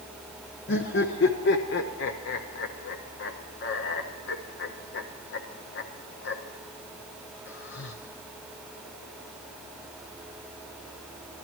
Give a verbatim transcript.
(no speech)